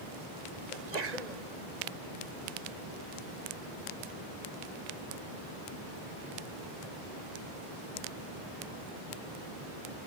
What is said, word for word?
(no speech)